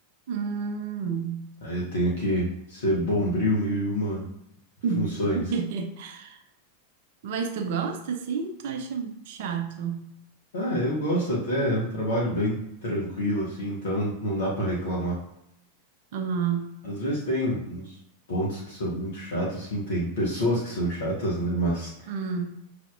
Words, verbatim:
Hum. Aí eu tenho que ser bombril mil e uma funções. Mas tu gosta, assim? Tu acha chato? Ah, eu gosto até, é um trabalho bem tranquilo, assim, então não dá para reclamar. Aham. Às vezes tem uns pontos que são muito chatos, assim, tem pessoas que são chatas, né? Mas Hum.